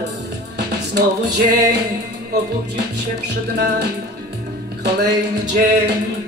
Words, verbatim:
Znowu dzień obudził się przed nami, kolejny dzień